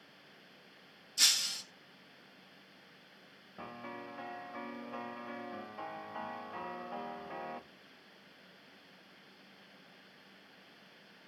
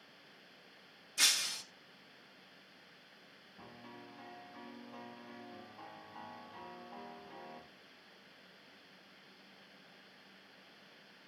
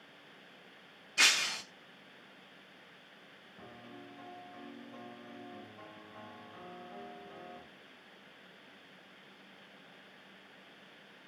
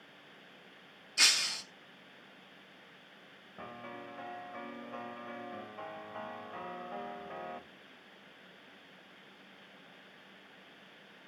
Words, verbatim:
(no speech)